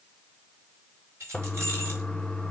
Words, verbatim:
(no speech)